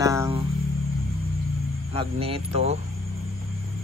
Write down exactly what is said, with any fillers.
ng magneto